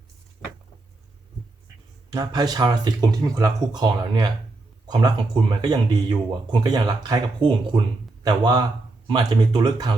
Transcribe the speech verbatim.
นะไพ่ชาวราศีกุมที่มีคนรักคู่ครองแล้วเนี่ยความรักของคุณมันก็ยังดีอยู่อ่ะคุณก็ยังรักใคร่กับคู่ของคุณแต่ว่ามันอาจจะมีตัวเลือกทาง